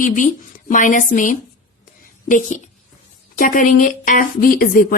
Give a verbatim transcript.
PB minus में देखिए क्या करेंगे, एफ बी इज इक्वल